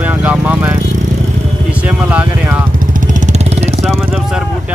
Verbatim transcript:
gamma में इसे में लाग रहे हैं सिरसा में जब सर बूटे